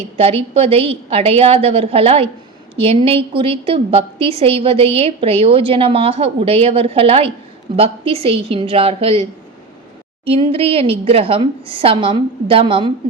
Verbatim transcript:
தரிப்பதை அடையாதவர்களாய், என்னை குறித்து பக்தி செய்வதையே பிரயோஜனமாக உடையவர்களாய் பக்தி செய்கின்றார்கள். இந்திரிய நிகிரகம், சமம், தமம்,